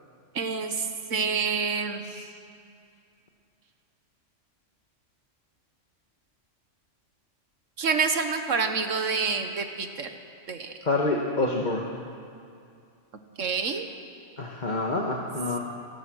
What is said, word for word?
Este, ¿quién es el mejor amigo de, de Peter? De, Harry Osborn. ok. Ajá, ajá.